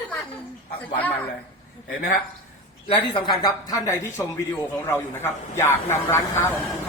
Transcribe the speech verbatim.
หวานมันเลยเห็นไหมฮะและที่สำคัญครับท่านใดที่ชมวิดีโอของเราอยู่นะครับอยากนำร้านค้าของคุณ